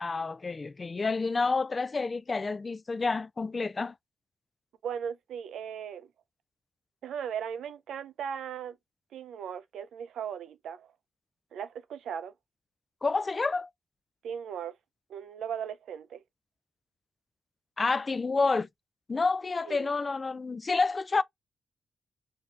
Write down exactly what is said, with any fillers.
Ah, ok, ok. ¿Y alguna otra serie que hayas visto ya completa? Bueno, sí, eh, déjame ver, a mí me encanta Teen Wolf, que es mi favorita. ¿La has escuchado? ¿Cómo se llama? Teen Wolf, un lobo adolescente. Ah, Teen Wolf. No, fíjate, Sí. no, no, no. Sí la he escuchado.